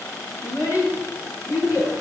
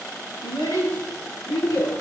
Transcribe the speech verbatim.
Ready? You go.